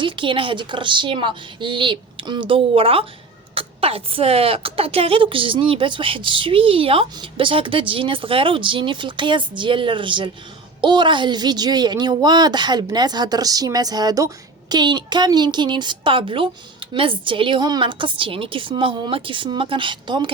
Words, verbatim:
كاينه هذيك الرشيمه اللي مدوره قطعت قطعت لها غير دوك الجنيبات واحد شويه باش هكذا تجيني صغيره وتجيني في القياس ديال الرجل. وراه الفيديو يعني واضحه البنات، هاد الرشيمات هادو كاين كاملين كاينين في الطابلو، ما زدت عليهم ما نقصت، يعني كيف ما هما كيف ما كنحطهم